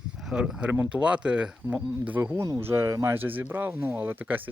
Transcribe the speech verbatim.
ремонтувати. Двигун вже майже зібрав, ну але така